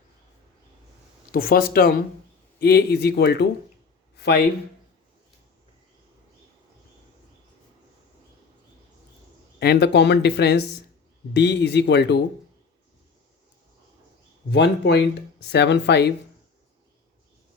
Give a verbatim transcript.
तो first term a is equal to five and the common difference d is equal to one point seven five